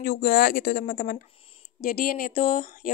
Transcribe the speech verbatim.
juga gitu teman-teman. Jadi ini tuh ya